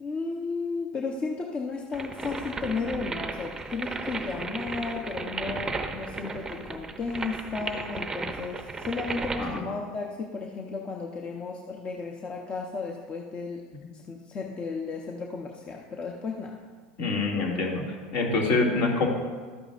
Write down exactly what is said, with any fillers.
Mm, pero siento que no es tan fácil tener uno, o sea, tienes que llamar, pero no, no siempre te contesta, entonces solamente hemos tomado taxi, por ejemplo, cuando queremos regresar a casa después del, ce- del, del centro comercial, pero después nada. Mm, entiendo. Entonces, no es como